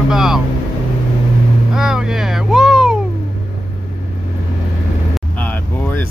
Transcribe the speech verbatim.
about. Oh yeah, woo! Alright boys,